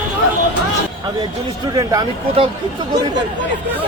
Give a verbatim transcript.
আমি একজন স্টুডেন্ট, আমি কোথাও কিছু করি